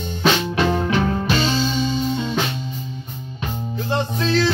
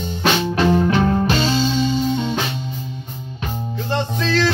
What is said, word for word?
'Cause I see you